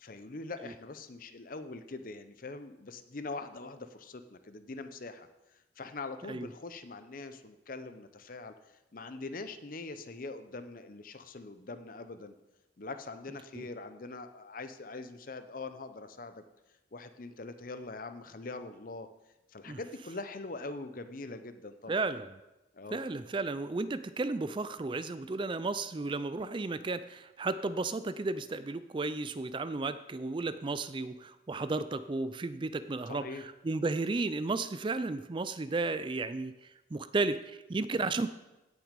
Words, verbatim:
فيقولوا لي: "لأ، إحنا بس مش الأول كده يعني فاهم، بس ادّينا واحدة، واحدة فرصتنا كده، ادّينا مساحة." فإحنا على طول أيوه. بنخش مع الناس ونتكلم ونتفاعل، ما عندناش نيّة سيئة قدّامنا الشخص اللي قدّامنا أبدًا، بالعكس عندنا أوكي. خير، عندنا عايز عايز مساعد، آه أنا هاقدر أساعدك، واحد، اتنين، تلاتة يالّا يا عم خلّيها على الله، فالحاجات دي كلّها حلوة أوي وجميلة جدًا طبعًا يعني. فعلًا، آه. فعلًا، فعلًا، و وأنت بتتكلم بفخر وعِزّة وبتقول أنا مصري، ولمّا باروح أي مكان حتى ببساطة كده بيستقبلوك كويس ويتعاملوا معاك ويقول لك مصري و وحضارتك وفي في بيتك من الأهرام، صحيح. منبهرين، المصري فعلًا في مصر ده يعني مختلف، يمكن عشان